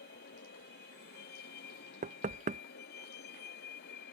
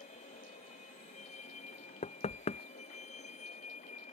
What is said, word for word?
(no speech)